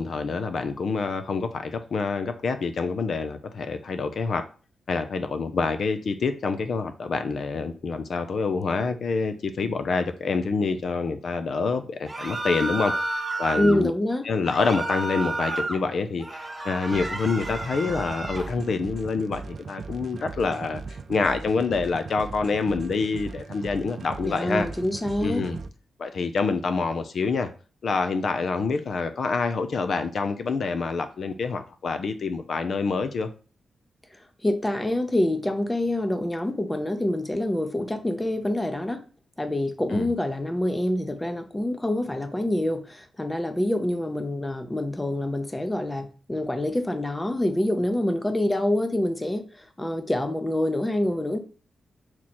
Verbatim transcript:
thời nữa là bạn cũng, a, không có phải gấp, a, gấp gáp gì trong cái vấn đề là có thể thay đổi kế hoạch, hay là thay đổi một vài cái chi tiết trong cái kế hoạch của bạn để làm sao tối ưu hóa cái chi phí bỏ ra cho các em thiếu nhi cho người ta đỡ bị phải mất tiền, đúng hông? Và Ừm, đúng đó. lỡ đâu mà tăng lên một vài chục như vậy á thì, à, nhiều phụ huynh người ta thấy là, ừ, tăng tiền như lên như vậy thì người ta cũng rất là ngại trong vấn đề là cho con em mình đi để tham gia những hoạt động như vậy Yeah, ha. chính xác. Ừm, vậy thì cho mình tò mò một xíu nha, là hiện tại là hông biết là có ai hỗ trợ bạn trong cái vấn đề mà lập lên kế hoạch hoặc là đi tìm một vài nơi mới chưa? Hiện tại á thì trong cái, a, đội nhóm của mình á thì mình sẽ là người phụ trách những cái vấn đề đó đó. Tại vì cũng, Ừm. gọi là, năm mươi em thì thực ra nó cũng không có phải là quá nhiều, thành ra là ví dụ như mà mình, ờ, mình thường là mình sẽ, gọi là, ừm, quản lý cái phần đó. Thì ví dụ nếu mà mình có đi đâu á thì mình sẽ, ờ, chợ một người nữa, hai người nữa.